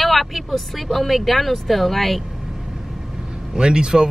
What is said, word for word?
Why people sleep on McDonald's though? Like Wendy's for